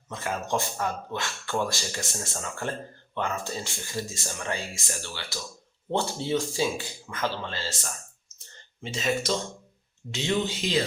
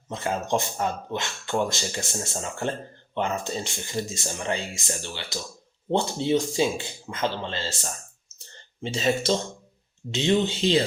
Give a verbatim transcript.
marka aad qof aad wax ka wada sheekaysanaysan oo kale oo aragto in fikradiisa ama ra'yigiisa aad ogaato. What do you think? maxaad u malaynaysaa? Mid xigto, do you hear